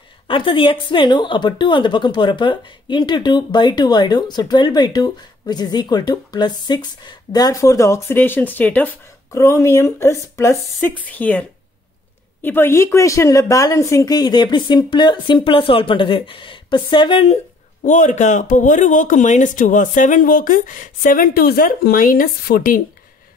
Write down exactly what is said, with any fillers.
அடுத்தது x வேணும். அப்போ two அந்த பக்கம் போறப்ப into two by two ஆயிடும். So twelve by two which is equal to plus six. Therefore the oxidation state of chromium is plus six here. இப்போ ஈக்குவேஷன்ல பேலன்சிங்க்கு இதை எப்படி சிம்பிளா சிம்பிளா சால்வ் பண்றது? இப்போ seven O இருக்கா? அப்போ ஒரு ஓக்கு minus two வா? seven ஓக்கு seven twos are minus fourteen.